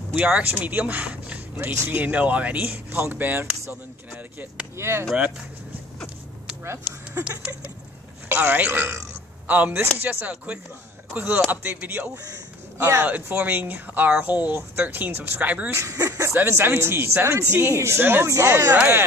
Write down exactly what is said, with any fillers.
We are Extra Medium, in case you didn't know already. Punk band from Southern Connecticut. Yeah. Rep. Rep. Alright. Um, this is just a quick, quick little update video. Yeah. Uh, informing our whole thirteen subscribers. seventeen. seventeen. seventeen. seventeen. Oh, yeah. Right.